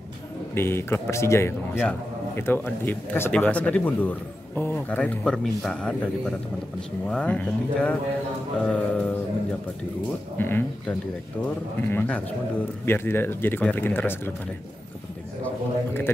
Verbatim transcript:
di klub Persija ya kalau nggak ya. salah. Itu di kesepakatan tadi mundur. Oh, karena okay. itu permintaan daripada teman-teman semua mm-hmm. ketika uh, menjabat dirut mm-hmm. dan direktur mm-hmm. maka harus mundur biar tidak jadi konflik interest ke depannya. Kepentingan. Okay,